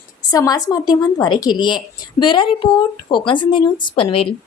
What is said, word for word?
समाज माध्यमांद्वारे केली आहे. ब्युरो रिपोर्ट, कोकण संध्या न्यूज, पनवेल.